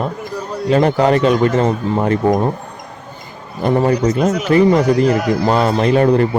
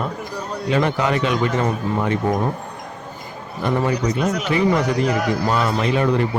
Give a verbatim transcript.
இல்லைனா காரைக்கால் போயிட்டு நம்ம மாறி போகணும். அந்த மாதிரி போய்க்கலாம். ட்ரெயின் வசதியும் இருக்குது. மா மயிலாடுதுறை